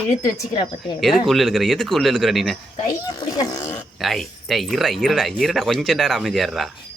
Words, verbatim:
இழுத்து வச்சுக்கிறா பத்தியா? எதுக்கு உள்ள இருக்கிற எதுக்கு உள்ள இருக்கிற நீ? கை பிடிக்க. ஐ டேய் இருடா இருடா இருடா கொஞ்சம் நேரம் அமைதியாடுறா.